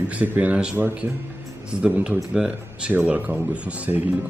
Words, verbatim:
yüksek bir enerji var ki siz de bunu tabii ki de şey olarak algılıyorsunuz, sevgililik